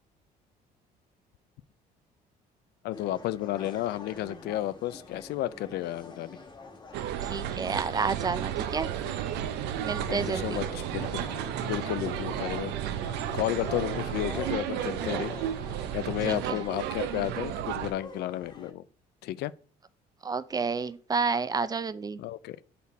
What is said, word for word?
अरे तो वापस बना लेना, हम नहीं खा सकते यार वापस, कैसी बात कर रहे हो यार, पता नहीं। ठीक है यार, आ जाना, ठीक है। मिलते हैं थैंक यू सो जल्दी। मच। बिल्कुल बिल्कुल, अरे मैं कॉल करता हूँ तुमको फ्री होकर, फिर अपन चलते हैं कहीं। या तो मैं आपको आपके यहाँ पे आता हूँ, कुछ बना के खिलाना मेरे मेरे को। ठीक है। ओके। बाय, आ जाओ जल्दी। ओके।